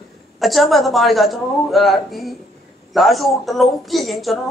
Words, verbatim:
အချမ်းမှသမားတွေကကျွန်တော်တို့ဒီလာရှိုးတစ်လုံးပြည့်ရင်ကျွန်တော်